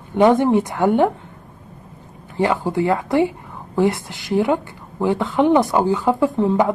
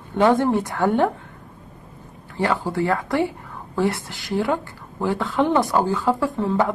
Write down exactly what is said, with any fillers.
لازم يتعلم يأخذ ويعطي ويستشيرك ويتخلص أو يخفف من بعض